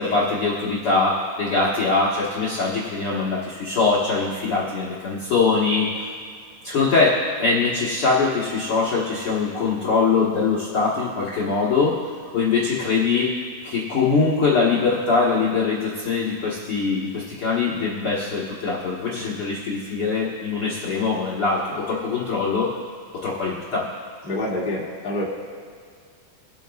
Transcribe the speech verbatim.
da parte di autorità legati a certi messaggi che venivano mandati sui social, infilati nelle canzoni. Secondo te è necessario che sui social ci sia un controllo dello Stato in qualche modo, o invece credi che comunque la libertà e la liberalizzazione di questi, di questi canali debba essere tutelata? Perché poi c'è sempre il rischio di finire in un estremo o nell'altro, o troppo controllo o troppa libertà. Beh, guarda che allora